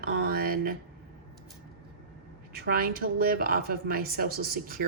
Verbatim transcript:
on trying to live off of my Social Security